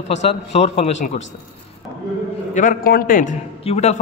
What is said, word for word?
ফসাদ floor formation করছে। এবার content cubital